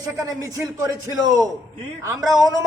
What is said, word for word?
সেখানে মিছিল করেছিল আমরা অনুমান